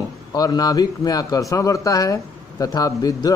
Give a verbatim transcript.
और नाभिक में आकर्षण बढ़ता है तथा विद्युत